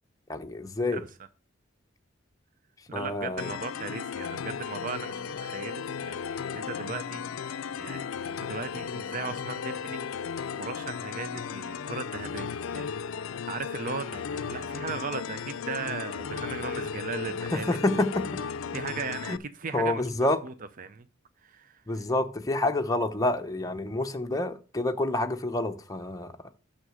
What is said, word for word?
يعني ازاي؟ كارثة. ف لا لا، بجد الموضوع كارثي يعني، بجد الموضوع انا مش متخيله. ان انت دلوقتي، يعني انت دلوقتي ازاي عثمان ديمبلي مرشح لجائزة الكرة الذهبية يعني؟ عارف اللي هو، لا في حاجة غلط اكيد، ده برنامج رامز جلال اللي عامل، في حاجة يعني، اكيد في حاجة هو مش بالظبط، مظبوطة، فاهمني؟ بالظبط في حاجة غلط. لا يعني الموسم ده كده كل حاجة فيه غلط. ف